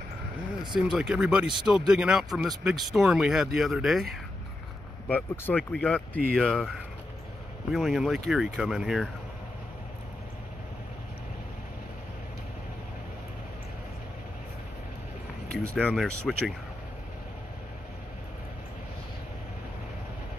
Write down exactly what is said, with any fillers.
It seems like everybody's still digging out from this big storm we had the other day. But looks like we got the uh, Wheeling and Lake Erie coming here. He was down there switching.